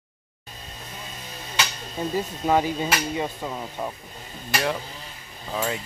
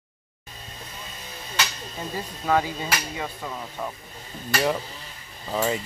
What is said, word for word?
And this is not even your son talking. Yep. All right.